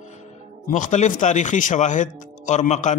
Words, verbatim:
मुख्तलिफ तारीख़ी शवाहिद और मकामी